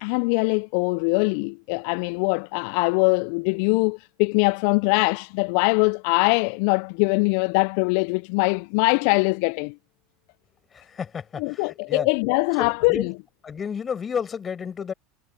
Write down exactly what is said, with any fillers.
And we are like, oh really? I mean, what, i, I was, did you pick me up from trash? That why was I not given, you know, that privilege which my my child is getting? So it, Yeah. it does So again, happen. again, you know, we also get into that.